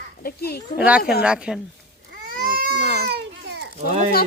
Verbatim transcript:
রাখেন রাখেন